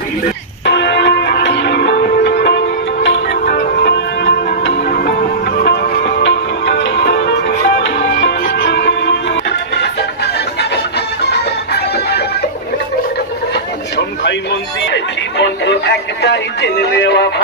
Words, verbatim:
ভাই মন্দির জীবন তো একটাই জেনে নেওয়া।